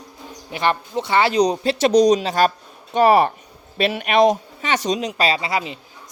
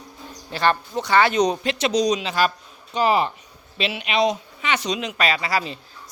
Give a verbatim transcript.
นะครับลูกค้าอยู่เพชรบูรณ์นะครับก็เป็น แอล ห้าศูนย์หนึ่งแปด นะครับนี่